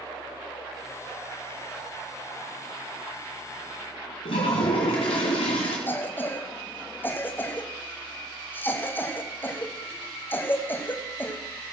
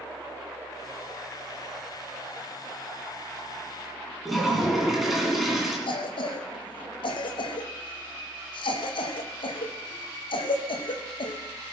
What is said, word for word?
(no speech)